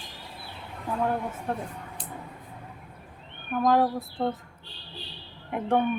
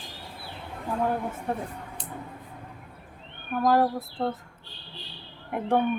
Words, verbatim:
আমার অবস্থা দেখ, আমার অবস্থা একদম